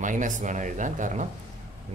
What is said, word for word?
minus വേണം എഴുതാൻ, കാരണം